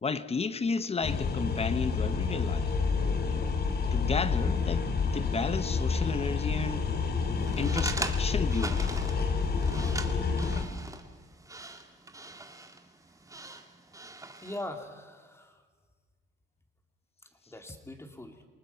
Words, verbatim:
while tea feels like a companion to everyday life. Together, that they balance social energy and introspection beautifully. Yeah, that's beautiful.